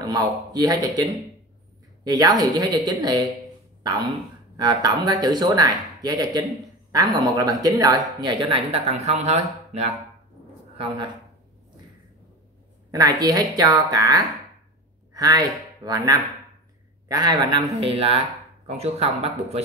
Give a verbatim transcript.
một chia hết cho chín. Thì dấu hiệu chia hết cho chín thì tổng à, tổng các chữ số này chia hết cho chín. tám cộng một là bằng chín rồi, nhưng ở chỗ này chúng ta cần không thôi, được không? Không thôi. Cái này chia hết cho cả hai và năm. Cả hai và năm thì là con số không bắt buộc phải